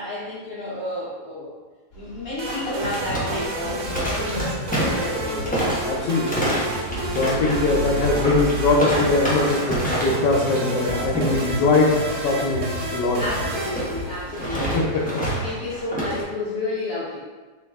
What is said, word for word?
I think, you know, uh, uh, many people have that kind of. Absolutely. So I think uh, that has been brought us together to discuss, and uh, I think we enjoyed talking a lot. Absolutely, absolutely. Thank you so much. It was really lovely.